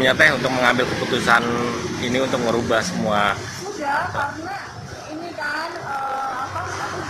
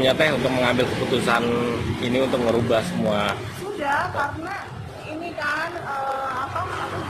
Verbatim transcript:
Ternyata untuk mengambil keputusan ini untuk merubah semua. Sudah, karena ini kan uh, apa?